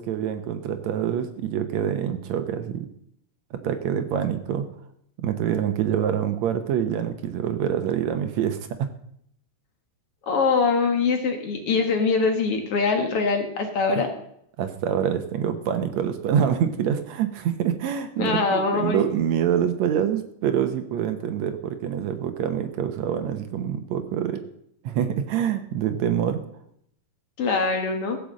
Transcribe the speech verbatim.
que habían contratados y yo quedé en shock así, ataque de pánico. Me tuvieron que llevar a un cuarto y ya no quise volver a salir a mi fiesta. Oh, y ese, y, y ese miedo así, real, real, hasta ahora. Hasta ahora les tengo pánico a los payasos, mentiras. No es que tengo Ay, miedo a los payasos, pero sí puedo entender por qué en esa época me causaban así como un poco de, de temor. claro, ¿no?